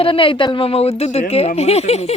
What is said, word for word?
ಥರನೇ ಆಯ್ತಲ್ ಮಮ್ಮ ಉದ್ದುದಕ್ಕೆ